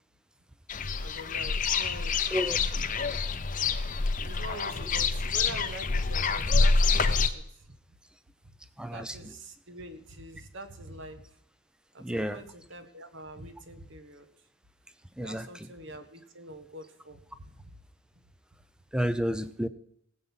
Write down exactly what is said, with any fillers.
That Honestly. is the way it is. That is life. At a Yeah, point in time we have our waiting period. That's exactly. something we are waiting on God for. That's just the play.